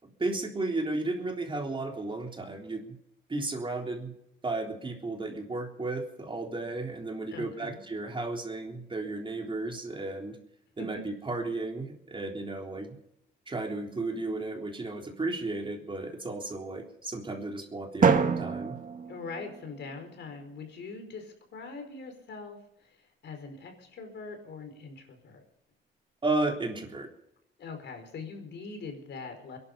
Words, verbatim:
Basically, you know, you didn't really have a lot of alone time. You'd be surrounded by the people that you work with all day, and then when you go back Mhm. to your housing, they're your neighbors, and they might be partying and, you know, like, trying to include you in it, which, you know, is appreciated, but it's also, like, sometimes I just want the alone time. Right, some downtime. Would you describe yourself as an extrovert or an introvert? Uh, introvert. Okay, so you needed that